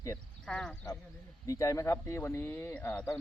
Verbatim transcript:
เจ็ดค่ะครับดีใจไหมครับที่วันนี้ตั้ง